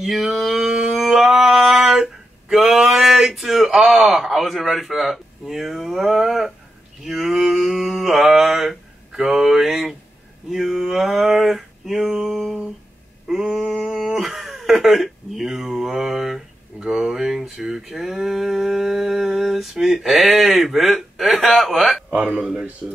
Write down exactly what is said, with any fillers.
You are going to, oh, I wasn't ready for that. You are, you are going, you are, you, ooh, you are going to kiss me. Hey, bitch, what? I don't know the lyrics to this.